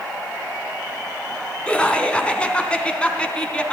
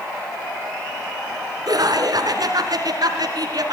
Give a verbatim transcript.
(no speech)